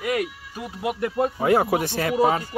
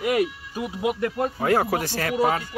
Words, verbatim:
Ei, tudo bota depois. Olha a cor desse reparto.